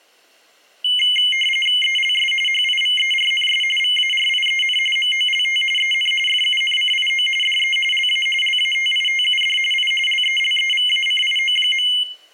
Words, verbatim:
(no speech)